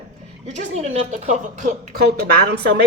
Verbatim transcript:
You just need enough to cover, coat the bottom. So maybe